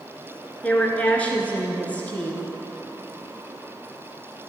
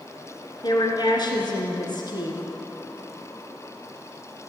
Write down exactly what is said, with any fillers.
There were ashes in his teeth.